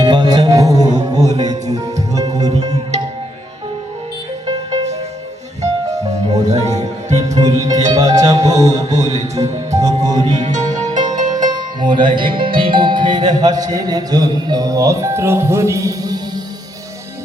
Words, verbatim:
বাঁচাবো বলে যুদ্ধ করি, মোরা একটি ফুলকে বাঁচাবো বলে যুদ্ধ করি, মোরা একটি মুখের হাসির জন্য অস্ত্র ধরি।